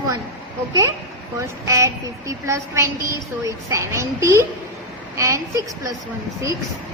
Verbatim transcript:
one. Okay, first add fifty plus twenty, so it's seventy, and six plus one, six.